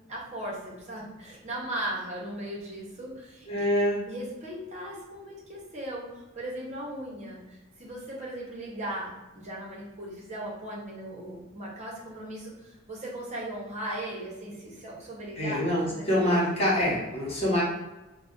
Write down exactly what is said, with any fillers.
a fórceps, sabe, na marra, no meio disso, e É. respeitar esse momento que é seu. Por exemplo, a unha, se você, por exemplo, ligar já na manicure e fizer o appointment, o o marcar esse compromisso, você consegue honrar ele, assim, se se a souber É, ligar, não, se você eu consegue? marcar é, se eu mar